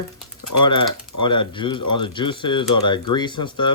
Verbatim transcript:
all that, all that juice, all the juices, all that grease and stuff.